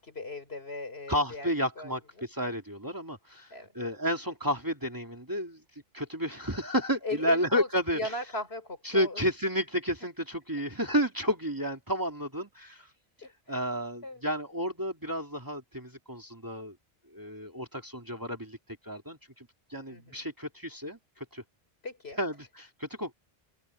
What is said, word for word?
gibi evde ve e, Kahve diğer yakmak kültürlerde. vesaire diyorlar ama Evet. e, en son kahve deneyiminde kötü bir El, eline ilerleme o kadı. yanar kahve Şu koktu. kesinlikle kesinlikle çok iyi. Çok iyi yani tam anladın. Ee, Evet. Yani orada biraz daha temizlik konusunda e, ortak sonuca varabildik tekrardan. Çünkü Hı yani bir hı. şey kötüyse kötü. Peki. Yani bir- kötü kok